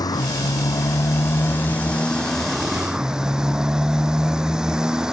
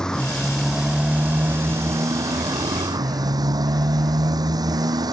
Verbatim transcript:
(no speech)